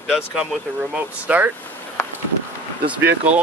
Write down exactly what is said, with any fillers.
It does come with a remote start. This vehicle